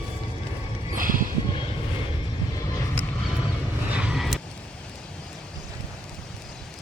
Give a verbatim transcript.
(no speech)